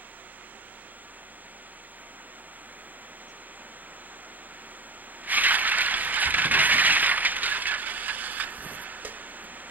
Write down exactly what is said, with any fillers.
(no speech)